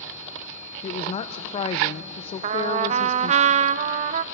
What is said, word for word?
It was not surprising, for so fair was his complexion.